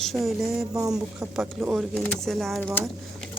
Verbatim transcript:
Şöyle bambu kapaklı organizeler var.